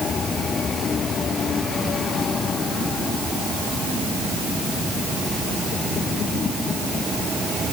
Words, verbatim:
(no speech)